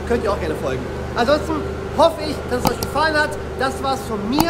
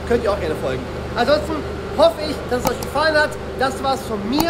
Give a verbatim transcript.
könnt ihr auch gerne folgen. Ansonsten hoffe ich, dass es euch gefallen hat. Das war's von mir.